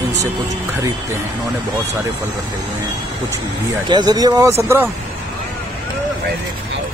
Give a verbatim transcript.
इनसे कुछ खरीदते हैं। इन्होंने बहुत सारे फल रखे हुए हैं, कुछ लिया। कैसे दिए बाबा संतरा?